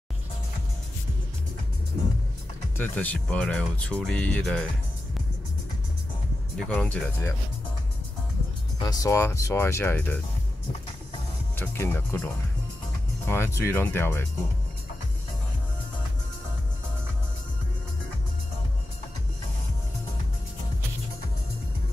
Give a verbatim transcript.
这就是包来有处理迄个，你看拢一粒一粒，啊刷刷一下伊就足紧就骨落来，看迄水拢调袂久。